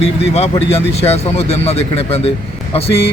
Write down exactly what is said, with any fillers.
ਦੀਪ ਦੀ ਮਾਂ ਫੜੀ ਜਾਂਦੀ, ਸ਼ਾਇਦ ਸਾਨੂੰ ਦਿਨ ਨਾ ਦੇਖਣੇ ਪੈਂਦੇ। ਅਸੀਂ